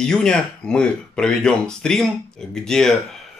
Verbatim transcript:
июня мы проведем стрим, где